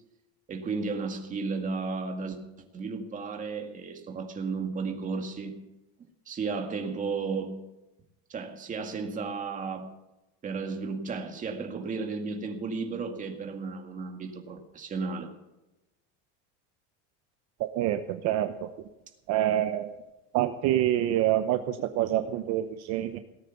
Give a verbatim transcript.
e quindi è una skill da, da sviluppare e sto facendo un po' di corsi sia a tempo, cioè sia senza per svilupp- cioè, sia per coprire del mio tempo libero che per una- un ambito professionale. Certamente, certo. Eh, infatti, a me questa cosa appunto del disegno